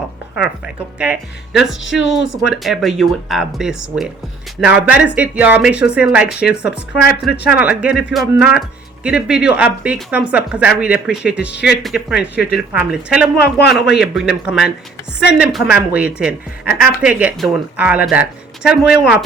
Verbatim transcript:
Oh, perfect. Okay, just choose whatever you would have this with. Now that is it, y'all. Make sure to say like, share, and subscribe to the channel. Again, if you have not, give the video a big thumbs up because I really appreciate it. Share it with your friends, share it to the family. Tell them what going over here, bring them command, send them command waiting. And after you get done all of that, tell me what you want